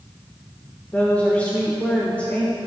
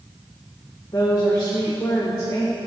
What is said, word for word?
Those are sweet words, ain't they?